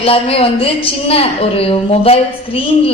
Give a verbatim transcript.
எல்லாருமே வந்து சின்ன ஒரு மொபைல் ஸ்கிரீன்ல